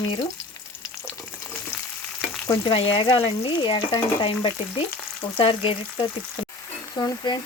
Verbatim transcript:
మీరు కొంచెం వేగాలండి, వేగటానికి టైం పట్టిద్ది. ఒకసారి గెరిటితో తిప్పుతున్నాం చూడండి ఫ్రెండ్స్.